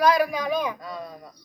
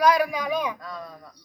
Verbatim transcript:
இருந்தாலும்